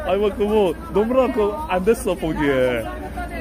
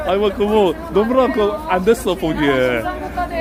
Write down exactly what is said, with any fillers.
아니 뭐 그거 뭐 너무나 그 안 됐어 보기에.